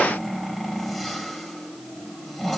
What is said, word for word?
(no speech)